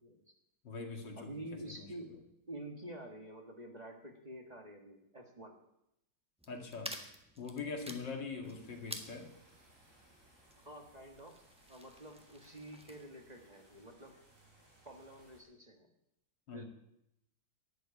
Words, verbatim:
वही मैं सोचूं कि अभी कैसे इसकी समझूंगा। इनकी आ रही है, मतलब ये ब्रैड पिट की एक आ रही है अभी एफ वन। अच्छा, वो भी क्या सिमिलर ही उस पे बेस्ड है? हाँ काइंड ऑफ, मतलब उसी के रिलेटेड है, मतलब फॉर्मूला वन रेसिंग से है। हम्म